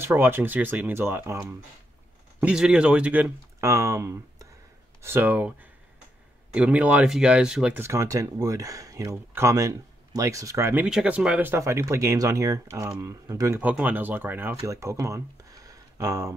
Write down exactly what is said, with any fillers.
for watching. Seriously, it means a lot. Um, these videos always do good. Um, so it would mean a lot if you guys who like this content would, you know, comment, like, subscribe. Maybe check out some of my other stuff. I do play games on here. Um, I'm doing a Pokemon Nuzlocke right now if you like Pokemon. Um,